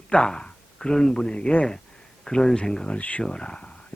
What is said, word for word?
있다. 그런 분에게 그런 생각을 쉬어라.